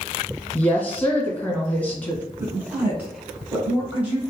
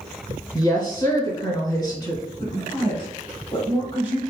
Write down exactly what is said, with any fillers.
Yes, sir, the colonel hastened to reply. What more could you